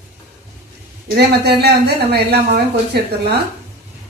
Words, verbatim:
இதே மெத்தட்ல வந்து நம்ம எல்லா மாவையும் பொரிச்சு எடுத்துடலாம்.